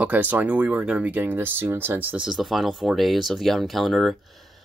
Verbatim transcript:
Okay, so I knew we were going to be getting this soon, since this is the final four days of the advent calendar.